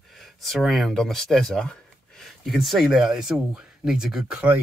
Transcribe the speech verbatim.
surround on the Stezza. You can see there it's all needs a good clean.